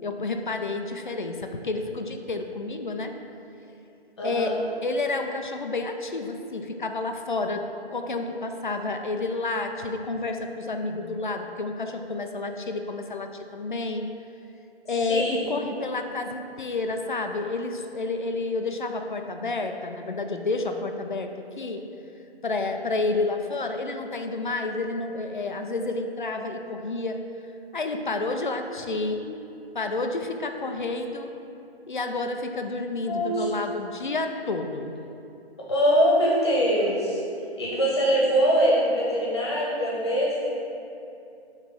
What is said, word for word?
Eu reparei diferença, porque ele fica o dia inteiro comigo, né? É, ele era um cachorro bem ativo, assim, ficava lá fora, qualquer um que passava, ele late, ele conversa com os amigos do lado, porque um cachorro começa a latir, ele começa a latir também. É, e corre pela casa inteira, sabe? Ele, ele, ele, eu deixava a porta aberta, na verdade eu deixo a porta aberta aqui, para ele lá fora, ele não tá indo mais, ele não, é, às vezes ele entrava e corria, aí ele parou de latir, parou de ficar correndo e agora fica dormindo do meu lado o dia todo. Oh, meu Deus! E você levou ele no veterinário da vez?